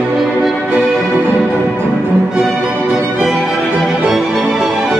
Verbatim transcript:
(no speech)